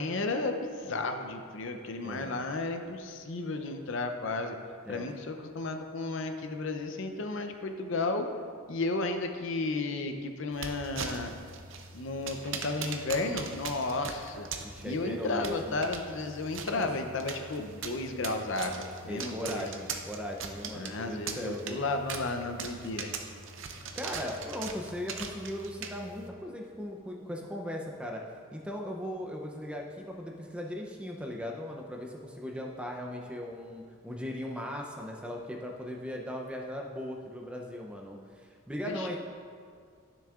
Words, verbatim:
Era bizarro de frio, aquele mar lá era impossível de entrar quase. Pra mim, que sou acostumado com o mar aqui do Brasil, sem entrar no mar de Portugal. E eu ainda que, que fui numa. No, quando tava no inverno, nossa. E eu entrava, tá? Mas eu entrava, e tava tipo dois graus a água. Coragem, coragem, viu, mano? Ah, às vezes eu pulava lá na fronteira. Cara, pronto, você conseguiu elucidar muita coisa aí com, com, com essa conversa, cara. Então eu vou, eu vou desligar aqui pra poder pesquisar direitinho, tá ligado, mano? Pra ver se eu consigo adiantar realmente um, um dinheirinho massa, né? Sei lá o que, pra poder ver, dar uma viajada boa aqui pro Brasil, mano. Obrigadão aí.